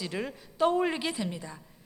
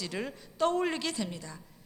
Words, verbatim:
지를 떠올리게 됩니다.